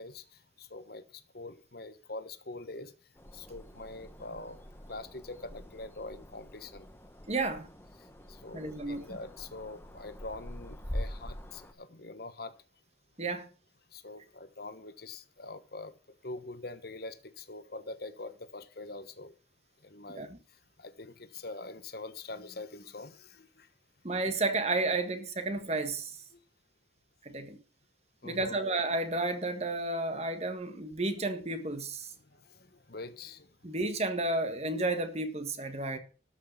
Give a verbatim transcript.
college. So my school, my college school days. So my uh, class teacher conducted a drawing competition. Yeah, that So is in wonderful. that, so I drawn a heart, um, you know, heart. Yeah. So I drawn which is uh, uh, too good and realistic. So for that I got the first prize also in my. Yeah. I think it's uh, in seventh standards. I think so. My second, I, I take second prize. I taken because of, Mm-hmm. uh, I tried that uh, item beach and peoples, Which beach and uh, enjoy the peoples. I tried.